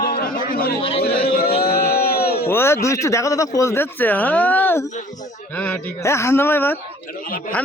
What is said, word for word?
ও দুইশো দেখো দাদা পোজ দিচ্ছে। হ্যাঁ হ্যাঁ ঠিক আছে। হ্যাঁ হান্দামাই বাদ